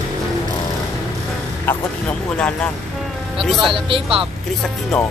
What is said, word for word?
Ako, tingnan mo, wala lang. Natural, K-pop. Chris Aquino.